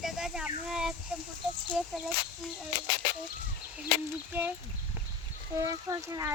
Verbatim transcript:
গাছ আমরা একটা ফুটে খেয়ে ফেলেছি এই দিকে